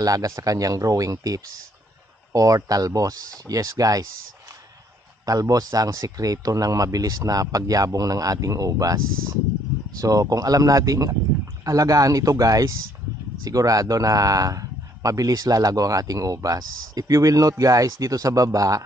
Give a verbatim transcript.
alaga sa kanyang growing tips or talbos. Yes guys, talbos ang sikreto ng mabilis na pagyabong ng ating ubas. So kung alam nating alagaan ito guys, sigurado na mabilis lalago ang ating ubas. If you will note guys, dito sa baba